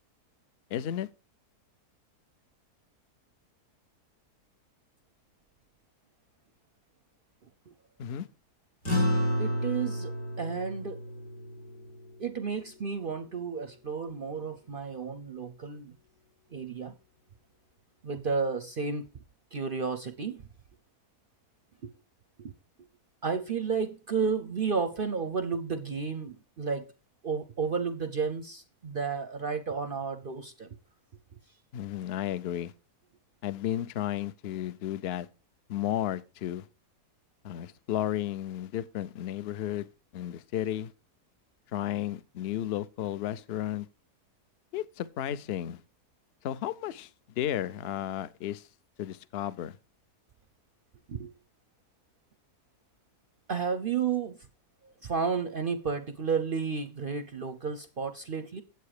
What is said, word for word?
isn't it? Mm-hmm. It is, and it makes me want to explore more of my own local area with the same curiosity. I feel like uh, we often overlook the game, like o- overlook the gems that right on our doorstep. Mhm, I agree. I've been trying to do that more too, uh, exploring different neighborhoods in the city, trying new local restaurants. It's surprising. So, how much there uh, is to discover? Have you f- found any particularly great local spots lately?